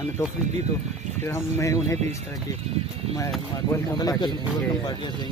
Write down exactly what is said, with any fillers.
हमें टॉफी दी तो फिर हम मैं उन्हें भी इस तरह के मैं